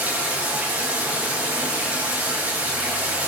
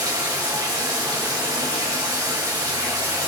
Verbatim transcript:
(no speech)